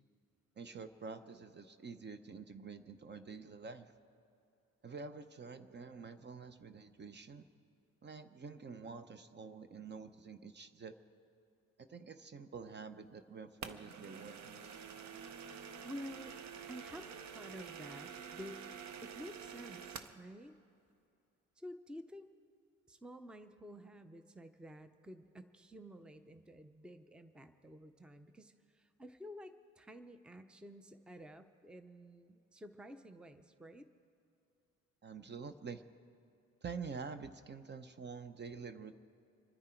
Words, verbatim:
and short practices is easier to integrate into our daily life. Have you ever tried pairing mindfulness with hydration? Like drinking water slowly and noticing each sip. I think it's simple habit that reinforces the awareness. Well, I haven't thought of that, but it makes sense, right? So, do you think small mindful habits like that could accumulate into a big impact over time? Because I feel like tiny actions add up in surprising ways, right? Absolutely. Tiny habits can transform daily routine.